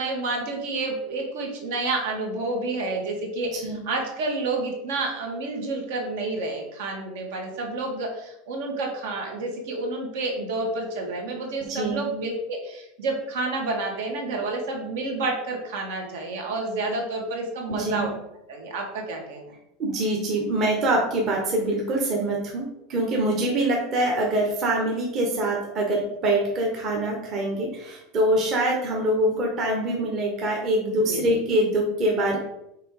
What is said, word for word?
मैं मानती हूँ कि ये एक कुछ नया अनुभव भी है, जैसे कि जी। आजकल लोग इतना अ, मिल-जुल कर नहीं रहे, खाने-पाने सब लोग उन-उन का खा जैसे कि उन-उन पे दौर पर चल रहे हैं। मैं बोलती हूँ सब जी। लोग मिल के जब खाना बनाते हैं ना घर वाले सब मिल-बाँट कर खाना चाहिए और ज़्यादा तौर पर इसका मज़ा जी। उठाना चाहिए। आपका क्या कहना है? जी, जी। मैं तो आपकी बात से बिल्कुल सहमत हूँ, क्योंकि मुझे भी लगता है अगर फैमिली के साथ अगर बैठकर खाना खाएँगे, तो शायद हम लोगों को टाइम भी मिलेगा जी, एक-दूसरे जी। के दुःख के बारे